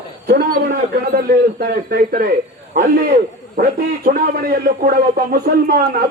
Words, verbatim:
ಚುನಾವಣಾ ಕಣದಲ್ಲಿ ಇರಿಸ್ತಾರೆ ಸ್ನೇಹಿತರೆ. ಅಲ್ಲಿ ಪ್ರತಿ ಚುನಾವಣೆಯಲ್ಲೂ ಕೂಡ ಒಬ್ಬ ಮುಸಲ್ಮಾನ್